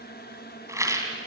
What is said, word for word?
(no speech)